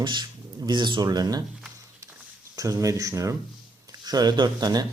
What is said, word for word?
vize sorularını çözmeyi düşünüyorum. Şöyle dört tane